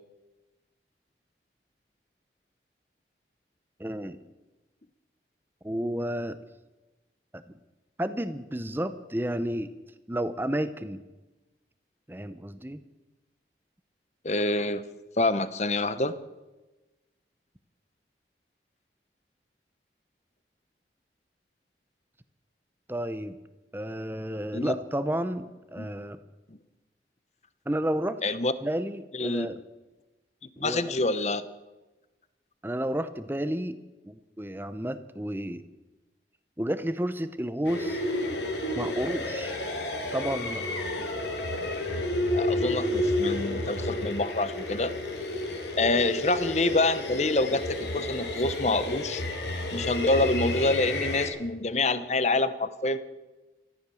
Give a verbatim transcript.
إمم. هو حدد بالضبط يعني لو أماكن، فاهم قصدي؟ آه، فاهمك، ثانية واحدة. طيب آآ لأ لا. طبعًا، آآ أنا لو رُحت المهم بالي، آآ و المسج ولا؟ أنا لو رُحت بالي وعملت و وجات لي فرصة الغوص مع قروش، طبعًا لأ. أظنك مش من أنت بتخاف من البحر عشان كده. آه، اشرح لي ليه بقى أنت، ليه لو جات لك الفرصة إنك تغوص مع قروش مش هتجرب الموضوع ده؟ لأن ناس من جميع أنحاء العالم حرفيا